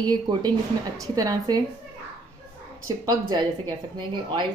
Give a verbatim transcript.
ये कोटिंग इसमें अच्छी तरह से चिपक जाए, जैसे कह सकते हैं कि ऑयल